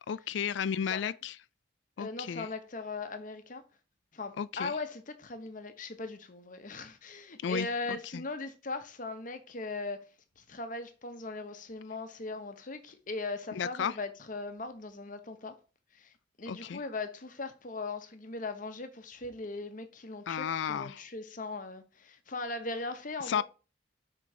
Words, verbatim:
OK, Rami C'est un Malek. heu, non, c'est un OK. acteur, heu, américain. Enfin ah OK. ouais, c'est peut-être Rami Malek, je sais pas du tout en vrai. Et Oui, heu, OK. sinon l'histoire, c'est un mec, heu, qui travaille, je pense, dans les renseignements, C I A ou un truc et heu, sa femme, elle D'accord. va être, heu, morte dans un attentat et du coup, OK. elle va tout faire pour, heu, entre guillemets «la venger», pour tuer les mecs qui l'ont tuée parce qu'ils l'ont Ah! tuée sans, heu enfin, elle avait rien fait en Sans gros.